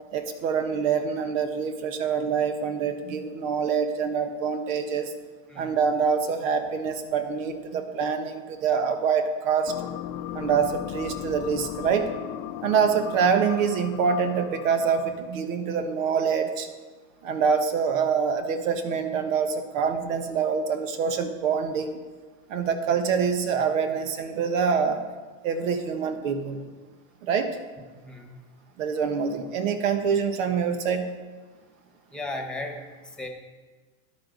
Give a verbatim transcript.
explore and learn and uh, refresh our life and it give knowledge and advantages and, and also happiness but need to the planning to the avoid cost and also trees to the risk, right? And also traveling is important because of it giving to the knowledge and also uh, refreshment and also confidence levels and social bonding and the culture is awareness into the every human people, right? That is one more thing. Any conclusion from your side? Yeah, I had said